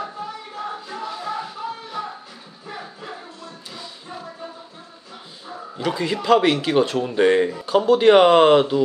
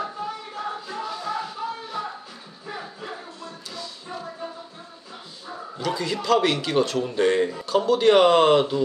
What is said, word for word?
이렇게 힙합의 인기가 좋은데 캄보디아도